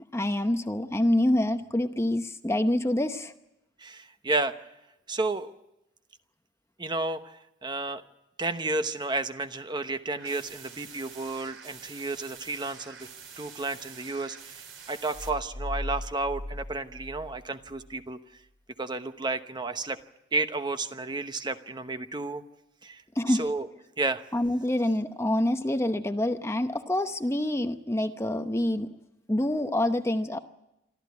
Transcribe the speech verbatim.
I am so. I'm new here. Could you please guide me through this? Yeah. So, you know, uh, ten years, you know, as I mentioned earlier, ten years in the B P O world and three years as a freelancer with two clients in the U S. I talk fast, you know, I laugh loud, and apparently, you know, I confuse people because I look like, you know, I slept eight hours when I really slept, you know, maybe two. So, yeah. Honestly, rel- honestly relatable, and of course, we like uh, we do all the things.